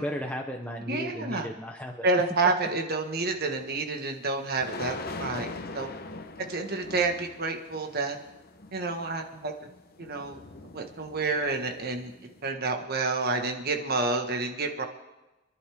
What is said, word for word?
Better to have it and not need it than need Yeah. it and not have it. Better have it and don't need it than to need it and don't have it. That's right. So at the end of the day, I'd be grateful that, you know, I had to, you know, went somewhere and it and it turned out well. I didn't get mugged. I didn't get robbed.